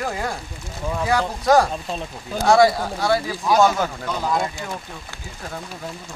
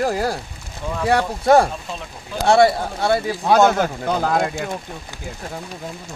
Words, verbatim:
यहाँ त्यहाँ पुग्छ RI RI okay okay okay राम्रो राम्रो